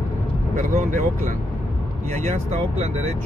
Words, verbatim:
perdón, de Oakland, y allá está Oakland derecho.